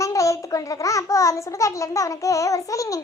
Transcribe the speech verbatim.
எடுத்துக்கொண்டிருக்கிறான். அப்போ அந்த சுடுகாட்டில இருந்து அவனுக்கு ஒரு சிவலிங்கம்